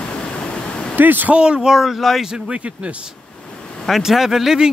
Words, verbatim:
This whole world lies in wickedness, and to have a living